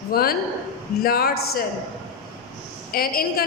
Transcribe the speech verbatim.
one large cell. And in